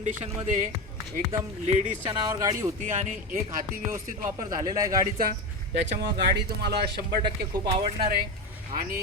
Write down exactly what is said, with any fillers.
कंडिशनमध्ये एकदम लेडीजच्या नावावर गाडी होती आणि एक हाती व्यवस्थित वापर झालेला आहे गाडीचा, त्याच्यामुळे गाडी तुम्हाला शंभर टक्के खूप आवडणार आहे. आणि